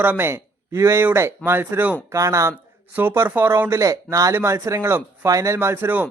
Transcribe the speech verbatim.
പുറമെ യു എയുടെ മത്സരവും കാണാം. സൂപ്പർ ഫോർ റൗണ്ടിലെ നാല് മത്സരങ്ങളും ഫൈനൽ മത്സരവും